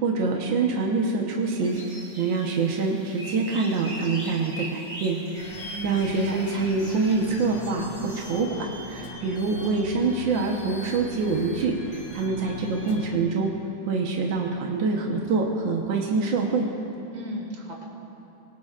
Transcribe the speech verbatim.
或者宣传绿色出行，能让学生直接看到他们带来的改变，让学生参与公益策划或筹款，比如为山区儿童收集文具，他们在这个过程中会学到团队合作和关心社会。